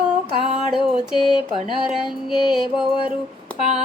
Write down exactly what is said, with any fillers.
કાળો છે પણ રંગે બવરું